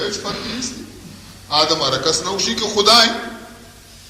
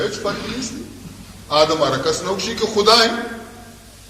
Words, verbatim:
پاتې نشي. ادم ارکس نو شي که خدای